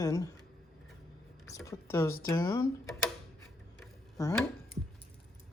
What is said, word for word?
And let's put those down. All right.